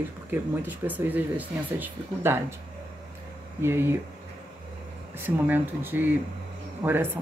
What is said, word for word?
porque muitas pessoas às vezes têm essa dificuldade. E aí, esse momento de oração